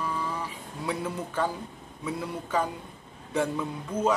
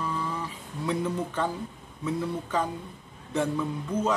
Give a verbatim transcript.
menemukan menemukan dan membuat